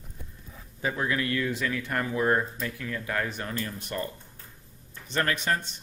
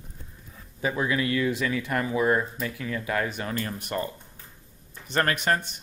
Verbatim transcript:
that we're going to use anytime we're making a diazonium salt. Does that make sense?